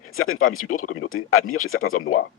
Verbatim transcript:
Certaines femmes issues d'autres communautés admirent chez certains hommes noirs